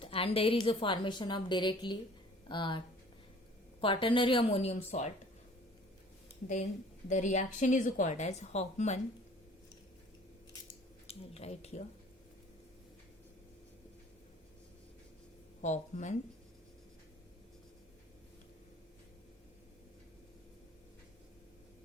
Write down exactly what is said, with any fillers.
and there is a formation of directly uh, quaternary ammonium salt. Then the reaction is called as Hofmann. I'll write here. Hofmann